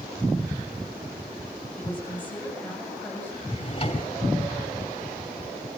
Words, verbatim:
was considered not to post